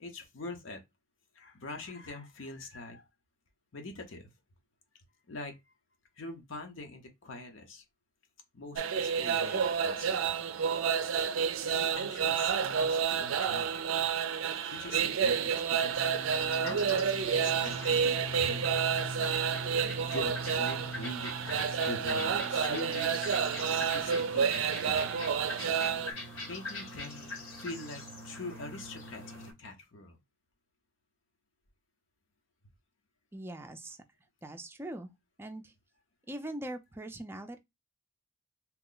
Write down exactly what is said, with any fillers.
it's worth it. Brushing them feels like meditative, like you're bonding in the quietest, most peaceful way. And those sounds combine which is exactly what meditation is supposed to do. They don't make you feel relaxed, they simply quiet you, making them feel like true aristocrats of the cat world. Yes, that's true. And even their personality